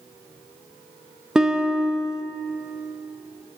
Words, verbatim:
(no speech)